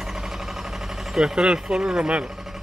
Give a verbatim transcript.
Puede ser el foro romano.